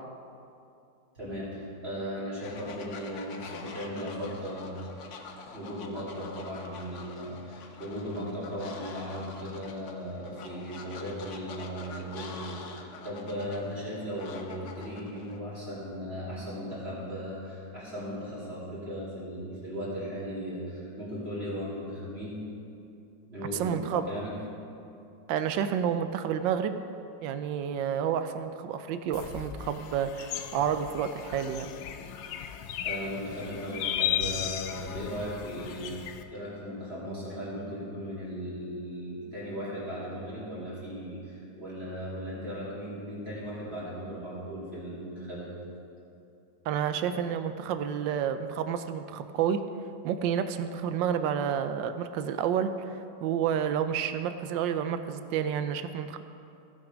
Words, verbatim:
تمام. آآ أنا شايف طبعًا إن الموسيقى وجود المطبخ طبعًا وجود المطبخ طبعًا وكده في وجبات ال طب أنا شايف لو لو قُلت لي مين هو أحسن أحسن منتخب أحسن منتخب في أفريقيا في ال في الوقت الحالي، ممكن تقول لي هو منتخب مين من أحسن وجهة نظرك منتخب يعني؟ أنا شايف إنه منتخب المغرب، يعني هو أحسن منتخب أفريقي وأحسن منتخب عربي في الوقت الحالي يعني. آآ منتخب المغرب طب طب إيه رأيك في إيه رأيك في منتخب مصر؟ هل ممكن يكون من ال تاني واحد بعد المغرب والّا في والّا والّا أنت إيه رأيك مين مين تاني واحد بعد المغرب على طول في المنتخبات؟ أنا شايف إن منتخب ال منتخب مصر منتخب قوي، ممكن ينافس منتخب المغرب على المركز الأول، ولو مش المركز الأول يبقى المركز التاني يعني، أنا شايف منتخب